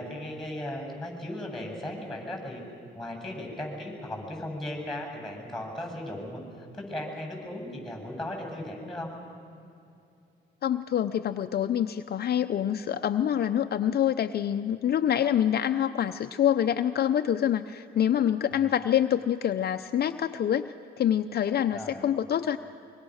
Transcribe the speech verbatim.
cái cái cái, a, nó chiếu đèn sáng như vậy đó, thì ngoài cái việc trang trí phòng, cái không gian ra á, thì bạn còn có sử dụng thức ăn hay nước uống gì vào buổi tối để thư giãn nữa hông? Không, thường thì vào buổi tối mình chỉ có hay uống sữa ấm hoặc là nước ấm thôi, tại vì lúc nãy là mình đã ăn hoa quả, sữa chua với lại ăn cơm các thứ rồi mà. Nếu mà mình cứ ăn Ừm. vặt liên tục như kiểu là snack các thứ ấy, thì mình thấy là nó sẽ Rồi. không có tốt cho